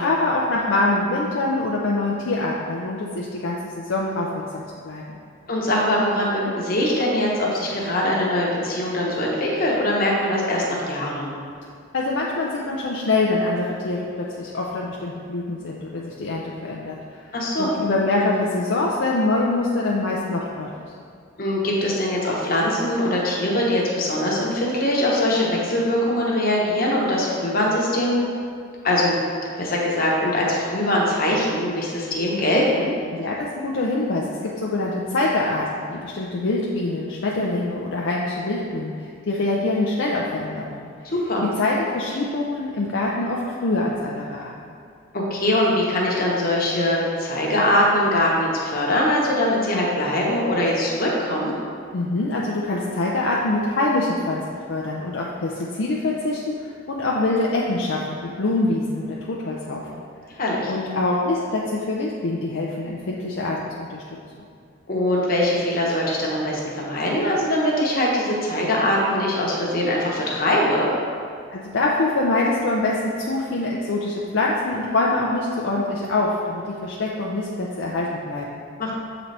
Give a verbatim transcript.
aber auch nach warmen Wintern oder bei neuen Tierarten lohnt es sich, die ganze Saison aufmerksam zu bleiben. Und sag mal, woran sehe ich denn jetzt, ob sich gerade eine neue Beziehung dann so entwickelt oder merkt man das erst nach Jahren? Also manchmal sieht man schon schnell, wenn andere Tiere plötzlich oft an bestimmten Blüten sind oder sich die Ernte verändert. Ach Und so. über mehrere Saisons werden neue Muster dann meist noch deutlicher. Hm, gibt es denn jetzt auch Pflanzen oder Tiere, die jetzt besonders empfindlich auf solche Wechselwirkungen reagieren und das Frühwarnsystem, also besser gesagt, und als Frühwarnzeichen durch System gelten? Ja, das ist ein guter Hinweis. Es gibt sogenannte Zeigerarten, wie bestimmte Wildbienen, Schmetterlinge oder heimische Wildblumen. Die reagieren schnell auf Veränderungen. Die Super. zeigen Verschiebungen im Garten oft früher als andere Arten. Okay, und wie kann ich dann solche Zeigerarten im Garten jetzt fördern, also damit sie halt bleiben oder jetzt zurückkommen? Mhm, also du kannst Zeigerarten mit heimischen Pflanzen fördern und auf Pestizide verzichten und auch wilde Ecken schaffen, wie Blumenwiesen oder Totholzhaufen. Herrlich. Und auch Nistplätze für Wildbienen, die helfen, empfindliche Arten zu unterstützen. Und welche Fehler sollte ich dann am besten vermeiden, also damit ich halt diese Zeigerarten nicht aus Versehen einfach vertreibe? Also dafür vermeidest du am besten zu viele exotische Pflanzen und räume auch nicht zu ordentlich auf, damit die Verstecke und Nistplätze erhalten bleiben. Mach